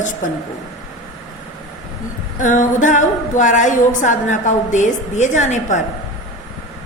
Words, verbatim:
पचपन को। उद्धव द्वारा योग साधना का उपदेश दिए जाने पर